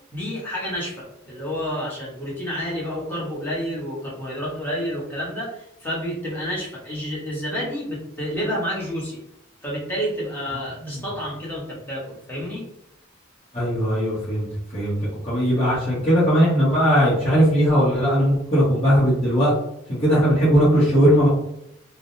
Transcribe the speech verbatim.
دي حاجه ناشفه اللي هو عشان بروتين عالي بقى وكرب قليل وكربوهيدرات قليل والكلام ده، فبتبقى ناشفه. الزبادي بتقلبها معاك جوسي، فبالتالي بتبقى تستطعم كده وانت بتاكل، فاهمني؟ ايوه ايوه فهمتك فهمتك وكمان يبقى عشان كده كمان احنا بقى مش عارف ليها ولا لا، انا ممكن اكون بهبد دلوقتي، عشان كده احنا بنحب ناكل الشاورما